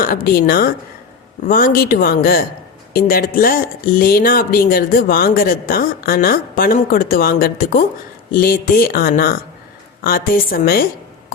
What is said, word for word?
அப்படின்னா வாங்கிட்டு வாங்க. இந்த இடத்துல லேனா அப்படிங்கிறது வாங்கிறது தான், ஆனால் பணம் கொடுத்து வாங்கிறதுக்கும் லேத்தே ஆனா. ஆத்தே சமய